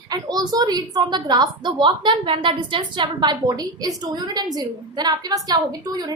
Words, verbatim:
And also read from the graph the work done when the distance traveled by body is two unit and zero. Then आपके पास क्या होगी, two unit